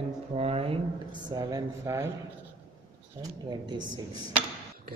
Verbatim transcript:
one point seven five and twenty-six.